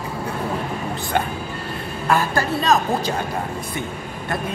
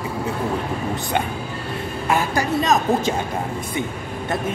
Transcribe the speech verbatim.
Behowe kubuusa. Atalina ako ky'atandise.